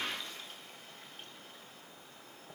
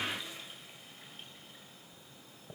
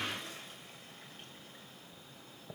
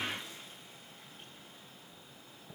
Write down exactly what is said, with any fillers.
(no speech)